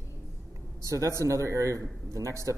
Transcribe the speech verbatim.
So that's another area, the next step